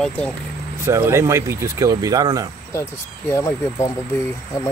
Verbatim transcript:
I think. So yeah, they might be just killer bees. I don't know. That just, yeah, it might be a bumblebee. That might